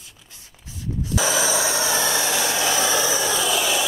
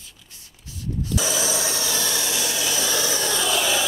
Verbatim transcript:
(no speech)